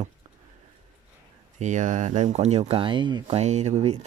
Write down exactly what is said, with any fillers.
Thì đây cũng có nhiều cái quay cho quý vị